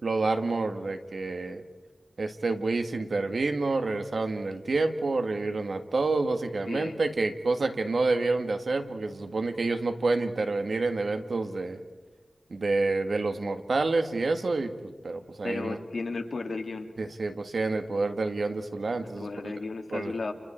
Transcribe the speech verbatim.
Blood Armor de que este Whis intervino, regresaron en el tiempo, revivieron a todos básicamente, Mm. que cosa que no debieron de hacer porque se supone que ellos no pueden intervenir en eventos de, de, de los mortales y eso, y pues, pero pues ahí Pero tienen el poder del guión. sí, sí, pues tienen el poder del guión de su lado, El entonces poder pues, del guión está a su por, lado.